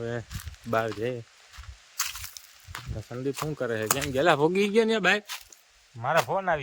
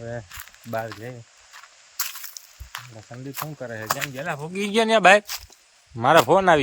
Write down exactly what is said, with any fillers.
હવે બહાર જઈએ. સંદીપ શું કરે છે? કેમ ગયેલા ભોગી ગયા ને ભાઈ? મારા ફોન આવી